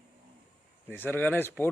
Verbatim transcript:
निसर्गाने स्फोट